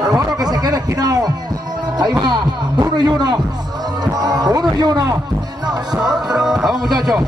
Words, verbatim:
El otro que se queda esquinado. Ahí va, uno y uno. Uno y uno. Vamos muchachos.